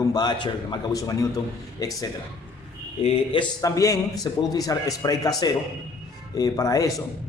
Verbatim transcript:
Bacher, de marca Wilson Newton, etcétera. Eh, es, también se puede utilizar spray casero eh, para eso.